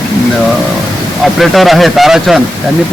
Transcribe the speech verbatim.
operator आहे ताराचंद त्यांनी